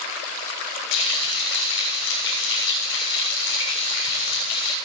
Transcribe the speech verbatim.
(no speech)